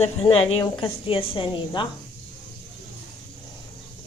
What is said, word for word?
ضفنا عليهم كاس ديال سنيده